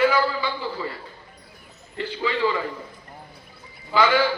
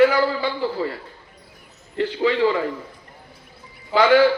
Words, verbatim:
ਨਾਲੋਂ ਵੀ ਮਜ਼ਬੂਤ ਹੋਇਆ, ਇਸ ਕੋਈ ਦੋ ਰਾਈ ਨਹੀਂ। ਪਰ